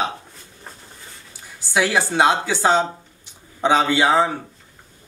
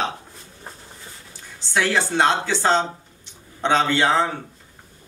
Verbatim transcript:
सही असनाद के साथ रावियान